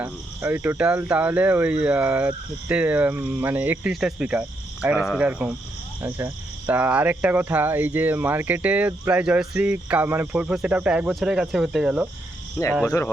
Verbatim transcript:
ওই টোটাল তাহলে ওই মানে একত্রিশটা স্পিকার, একটা স্পিকার কম। আচ্ছা, তা আরেকটা কথা, এই যে মার্কেটে প্রায় জয়শ্রী মানে ফোর ফোর সেট আপটা এক বছরের কাছে হতে গেল, এক বছর